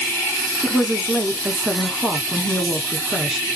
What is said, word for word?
It was as late as seven o'clock when he awoke refreshed,